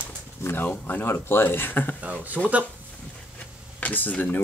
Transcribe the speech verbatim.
No, I know how to play. Oh, so what the... This is the new